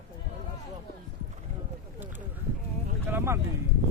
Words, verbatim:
Te la mandi.